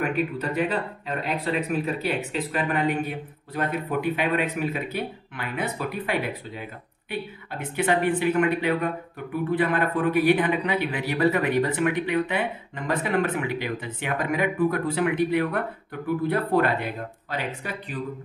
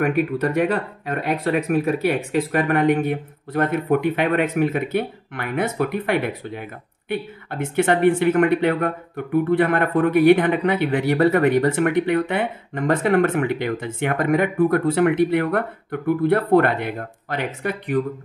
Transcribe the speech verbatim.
Twenty two उतर जाएगा और x और x मिल करके x का स्क्वायर बना लेंगे। उसके बाद फिर फोर्टी फाइव और x मिल करके माइनस फोर्टी फाइव एक्स हो जाएगा। ठीक, अब इसके साथ भी इन सभी का मल्टीप्लाई होगा तो टू टू जो हमारा फोर हो गया। ये ध्यान रखना कि वेरिएबल का वेरिएबल से मल्टीप्लाई होता है, नंबर्स का नंबर से मल्टीप्लाई होता है। जैसे यहाँ पर मेरा टू का टू से मल्टीप्लाई होगा तो टू टू जा फोर आ जाएगा और x का क्यूब